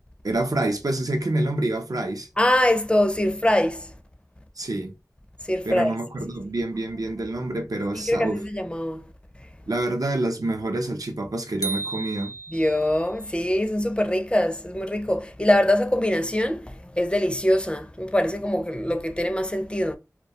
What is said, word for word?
Era Fries, pues sé que en el nombre iba Fries, Ah, esto, Sir Fries. sí, Sir pero no me Fries. acuerdo bien, bien, bien del nombre, pero Sí, creo que está, así uf, se llamaba. la verdad, de las mejores salchipapas que yo me he comido. Vio, sí, son súper ricas, es muy rico. Y la verdad esa combinación es deliciosa. Me parece como que lo que tiene más sentido.